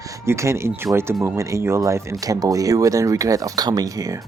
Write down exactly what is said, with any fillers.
You can enjoy the moment in your life in Cambodia. You wouldn't regret of coming here.